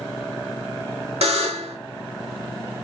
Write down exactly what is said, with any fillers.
(no speech)